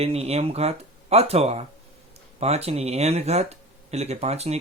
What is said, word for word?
ની એમ ઘાત અથવા પાંચ ની એન ઘાત એટલે કે પાંચ ની